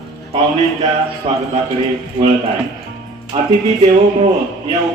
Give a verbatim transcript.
पाहुण्यांच्या स्वागताकडे वळत आहे. अतिथी देवो भव या